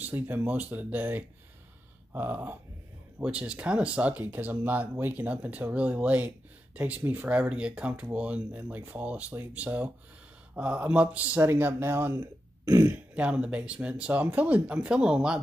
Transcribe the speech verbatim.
sleep in most of the day, uh, which is kind of sucky because I'm not waking up until really late. It takes me forever to get comfortable and, and like fall asleep. So uh, I'm up setting up now and down in the basement. So I'm feeling I'm feeling a lot